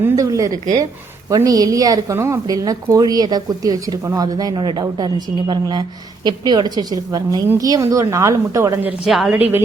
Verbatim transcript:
ரெண்டு உள்ள இருக்குது. ஒன்று எலியாக இருக்கணும், அப்படி இல்லைன்னா கோழியை ஏதாவது குத்தி வச்சுருக்கணும். அதுதான் என்னோடய டவுட்டாக இருந்துச்சு. இங்கே பாருங்களேன் எப்படி உடச்சி வச்சுருக்கு பாருங்களேன். இங்கேயே வந்து ஒரு நாலு முட்டை உடஞ்சிருச்சு. ஆல்ரெடி வெளியே